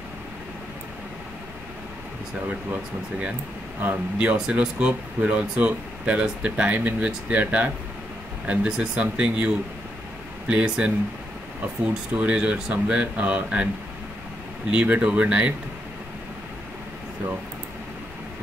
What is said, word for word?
This is how it works once again. Um, the oscilloscope will also tell us the time in which they attack, and this is something you place in a food storage or somewhere uh, and leave it overnight. So